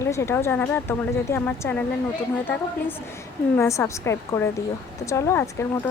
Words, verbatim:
সেটাও জানাবে। আর তোমরা যদি আমার চ্যানেলে নতুন হয়ে থাকো প্লিজ সাবস্ক্রাইব করে দিও। তো চলো আজকের মতো